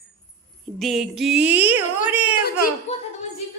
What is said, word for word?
দেখি ওরে